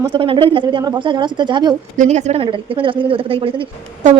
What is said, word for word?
ସମସ୍ତ ପାଇଁ ମ୍ୟାଣ୍ଡେଟରି ଥିଲା। ସେମିତି ଆମର ବର୍ଷା ଝଡ଼ ଶୀତ ଯାହା ବି ହଉ କ୍ଲିନିକ୍ ଆସିବାଟା ମ୍ୟାଣ୍ଡେଟରି। ଦେଖନ୍ତୁ ଦଶ ମିନିଟ୍ ଓଦା ପୋଦା ହେଇକି ପଳେଇଛନ୍ତି। ତ